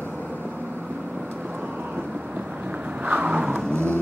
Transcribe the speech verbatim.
(no speech)